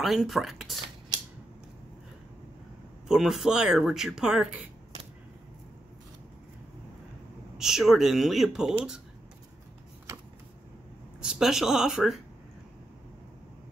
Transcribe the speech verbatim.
Eintracht. Former Flyer, Richard Park. Jordan Leopold. Special offer.